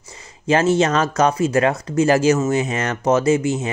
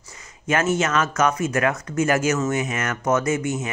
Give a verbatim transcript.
यानी यहाँ काफ़ी दरख्त भी लगे हुए हैं, पौधे भी हैं।